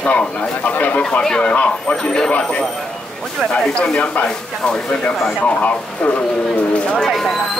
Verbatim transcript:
哦，来，后壁无看到的吼，我今天我来，一份两百，哦，一份两百，哦，好。